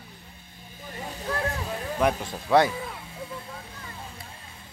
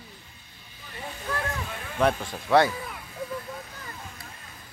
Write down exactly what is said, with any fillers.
Vai, processo, vai.